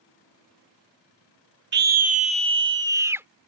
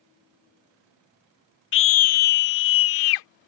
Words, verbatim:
(no speech)